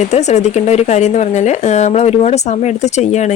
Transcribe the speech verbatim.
ശ്രദ്ധിക്കേണ്ട ഒരു കാര്യം എന്ന് പറഞ്ഞാൽ നമ്മൾ ഒരുപാട് സമയം എടുത്ത് ചെയ്യുകയാണ്